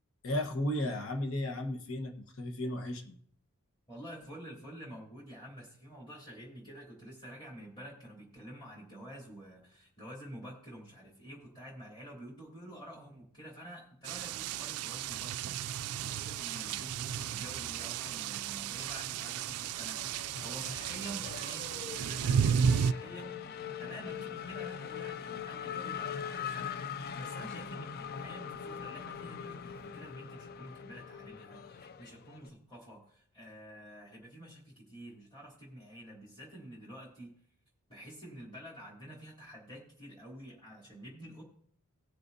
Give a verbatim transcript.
ايه يا اخويا، عامل ايه يا عم؟ فينك مختفي؟ فين؟ وحشني. والله الفل الفل موجود يا عم، بس في موضوع شاغلني كده. كنت لسه راجع من البلد، كانوا بيتكلموا عن الجواز وجواز المبكر ومش عارف ايه، وكنت قاعد مع العيله وبيقولوا بيقولوا ارائهم وكده. فانا انت رايك ايه في حوار الجواز المبكر؟ وفكره ان البنت ممكن تتجوز وهي اصلا عمرها مش عدى ستاشر سنه. هو صحيا وصحيا تمام، مفيش مشكله. انا بقول عادي ان حد يتجوز بعد ستاشر سنه، بس انا شايف ان حاليا في الفتره اللي احنا فيها دي كده البنت مش هتكون مكمله تعليمها، مش هتكون مثقفه. آه هيبقى في مشاكل كتير، مش هتعرف تبني عيلة، بالذات ان دلوقتي بحس ان البلد عندنا فيها تحديات كتير قوي علشان نبني القطن.